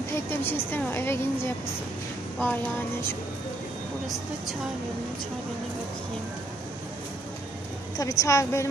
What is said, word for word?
Pek de bir şey istemiyorum. Eve gelince yapısı var yani. Şu, burası da çay bölümü. Çay bölümüne bakayım. Tabii çay bölümü